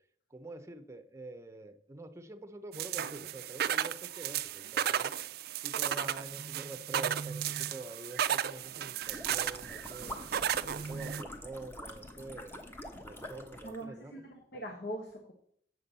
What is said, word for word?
¿Cómo decirte? Eh, no, estoy cien por ciento de acuerdo contigo. O sea, creo que hay veces que eso, que el café sí te baña, sí te refresca, ese tipo de vida está con esa sensación, ese, ese bajón, ese bochorno que a veces generamos. Pegajoso.